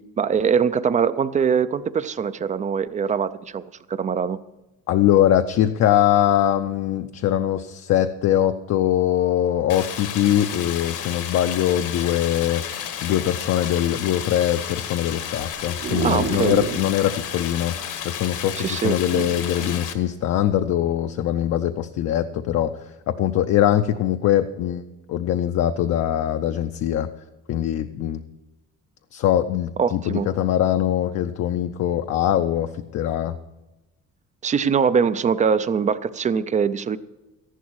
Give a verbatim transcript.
Ma eh, era un catamarano. Quante, quante persone c'erano e eravate, diciamo, sul catamarano? Allora, circa mm, c'erano sette otto ospiti e se non sbaglio due, due persone del, due o tre persone dello staff, quindi Ah, non, ok. non era, non era piccolino. Adesso non so se Sì, ci sono sì. delle, delle dimensioni standard o se vanno in base ai posti letto, però appunto era anche comunque mh, organizzato da, da agenzia, quindi mh, so il tipo di Ottimo. catamarano che il tuo amico ha o affitterà. Sì, sì, no, vabbè, sono, ca- sono imbarcazioni che di solito